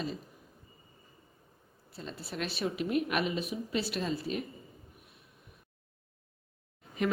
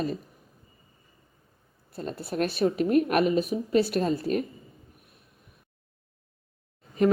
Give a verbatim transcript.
चालेल. चला तर सगळ्यात शेवटी मी आलं लसूण पेस्ट घालते. हे